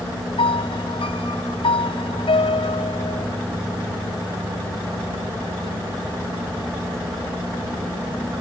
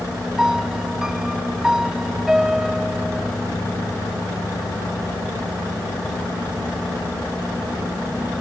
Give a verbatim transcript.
(no speech)